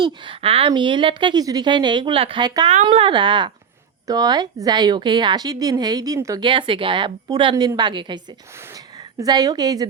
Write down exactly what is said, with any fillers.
আমি এই লেটকা খিচুড়ি খাই না, এগুলা খায় কামলারা। তয় যাই হোক, এই আশির দিন এই দিন তো গেছে গা, পুরান দিন বাগে খাইছে। যাই হোক, এই যে